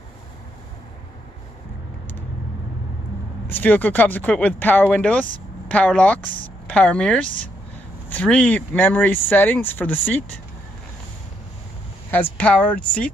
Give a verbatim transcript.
This vehicle comes equipped with power windows, power locks, power mirrors, three memory settings for the seat, has powered seats.